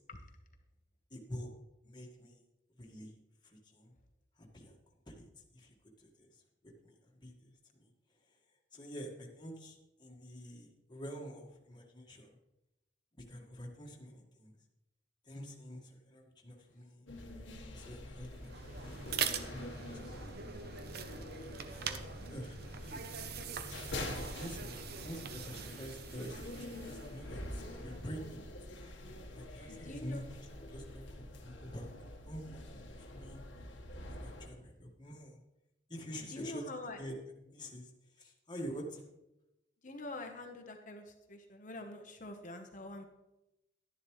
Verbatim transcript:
Igbo make me really freaking happy and complete if you could do this with me and be this to me. So yeah, I think in the realm of imagination, we can overthink so many things. Them saying sorry, you're not rich enough for me. So your brain like this is not just like go back. Oh, for me, I'm not trying my luck. No. If you shoot Do your you know shot in how the I head, this is how you what? do you know how I handle that kind of situation when I'm not sure of the answer or I'm